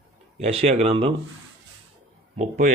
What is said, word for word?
యెషయా గ్రంథం ముప్పై